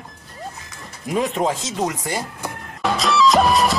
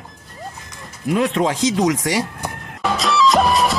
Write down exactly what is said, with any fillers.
nuestro ají dulce.